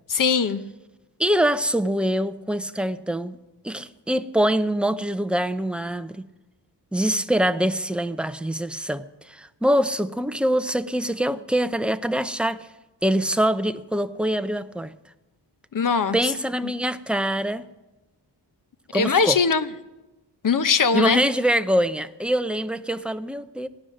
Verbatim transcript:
Sim. E lá subo eu com esse cartão e, e põe num monte de lugar, não abre. Desesperado, desci lá embaixo na recepção. Moço, como que eu uso isso aqui? Isso aqui é o quê? Cadê, cadê a chave? Ele só abri- colocou e abriu a porta. Nossa. Pensa na minha cara, Eu como ficou. imagino. No chão, De né? morrendo de vergonha. E eu lembro que eu falo, meu Deus.